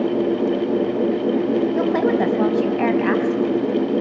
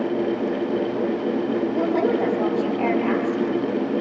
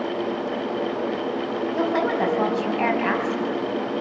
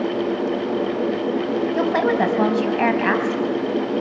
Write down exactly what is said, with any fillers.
You'll play with us, won't you, Aircast?